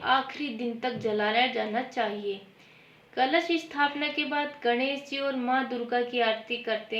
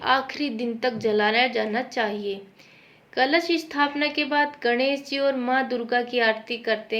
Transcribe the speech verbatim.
आखिरी दिन तक जलाया जाना चाहिए। कलश स्थापना के बाद गणेश जी और माँ दुर्गा की आरती करते